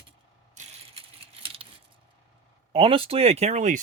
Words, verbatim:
Honestly, I can't really